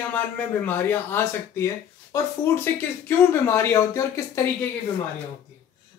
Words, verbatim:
हमारे में बीमारियां आ सकती है और फूड से किस क्यों बीमारियां होती है और किस तरीके की बीमारियां होती है।